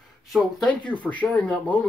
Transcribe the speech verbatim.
So thank you for sharing that moment.